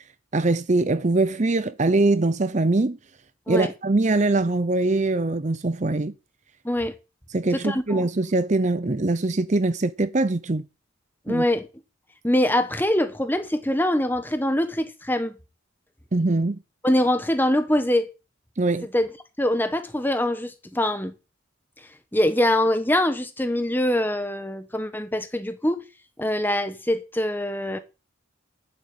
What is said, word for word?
à rester. Elle pouvait fuir, aller dans sa famille et la Ouais, famille allait la renvoyer euh, dans son foyer. ouais, C'est quelque chose que la totalement. société, n'a- la société n'acceptait pas du tout. Mm. Ouais. Mais après, le problème, c'est que là, on est rentré dans l'autre extrême. Mhm. On est rentré dans l'opposé. Oui, C'est-à-dire qu'on n'a pas trouvé un juste. Enfin, il y a, il y a un, il y a un juste milieu euh, quand même, parce que du coup, euh, la- cette, euh,